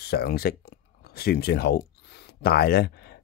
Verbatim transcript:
上色算唔算好？但係咧